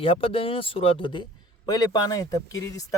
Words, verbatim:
या पद्धतीने सुरुवात होते. पहिले पानं हे तपकिरी दिसतात.